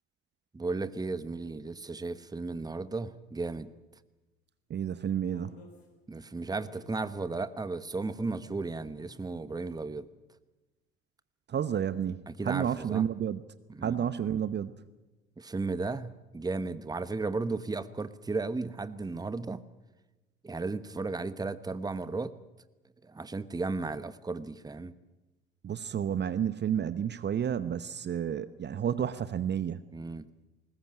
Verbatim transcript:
بقول لك ايه يا زميلي، لسه شايف فيلم النهارده جامد. ايه ده؟ فيلم ايه ده؟ مش مش عارف انت تكون عارفه ولا لا، بس هو المفروض مشهور، يعني اسمه ابراهيم الابيض. بتهزر يا ابني؟ اكيد حد ما عارفه، يعرفش ابراهيم صح؟ الابيض؟ حد ما م- يعرفش ابراهيم الابيض؟ الفيلم ده جامد، وعلى فكره برضه فيه افكار كتيره قوي لحد النهارده. يعني لازم تتفرج عليه تلات اربع مرات عشان تجمع الافكار دي، فاهم؟ بص، هو مع ان الفيلم قديم شويه بس آه، يعني هو تحفه فنيه. مم.